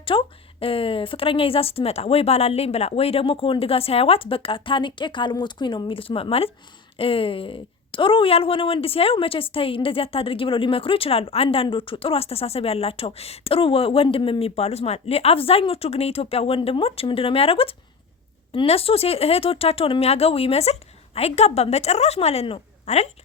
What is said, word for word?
ፍቅረኛ ይዛ ስትመጣ ወይ ባላለኝ ብላ ወይ ደግሞ ከወንድ ጋር ሳያዋት በቃ ታንቄ ካልሞትኩኝ ነው የሚሉት። ማለት ጥሩ ያልሆነ ወንድ ሲያዩ መቼስ ተይ እንደዚህ አታድርጊ ብለው ሊመክሩ ይችላሉ አንዳንዶቹ ጥሩ አስተሳሰብ ያላቸው ጥሩ ወንድም የሚባሉት ማለት። አብዛኞቹ ግን የኢትዮጵያ ወንድሞች ምንድነው የሚያደርጉት? እነሱ እህቶቻቸውን የሚያገቡ ይመስል አይጋባም በጭራሽ ማለት ነው አይደል?